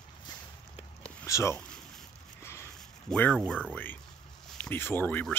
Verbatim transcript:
So, where were we before we were